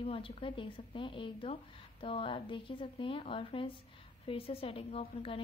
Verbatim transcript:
हो चुका है, देख सकते हैं एक दो, तो आप देख ही सकते हैं। और फ्रेंड्स फिर से सेटिंग को ओपन करें